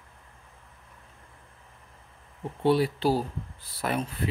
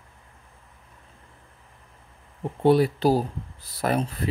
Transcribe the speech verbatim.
o coletor sai um fio.